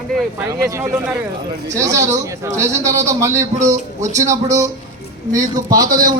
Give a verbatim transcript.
చేశారు. చేసిన తర్వాత మళ్ళీ ఇప్పుడు వచ్చినప్పుడు మీకు పాతదే